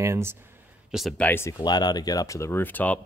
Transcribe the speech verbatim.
Just a basic ladder to get up to the rooftop.